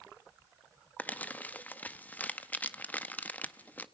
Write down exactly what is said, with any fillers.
(no speech)